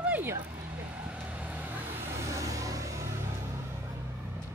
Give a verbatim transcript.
Aí, ó.